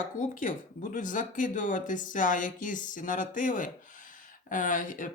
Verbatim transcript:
кубків будуть закидуватися якісь наративи